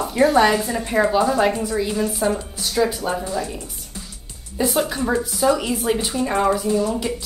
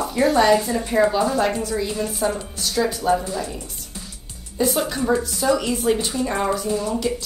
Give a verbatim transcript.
your legs in a pair of leather leggings or even some stripped leather leggings. This look converts so easily between hours and you won't get